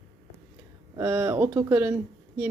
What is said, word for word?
Ee, otokarın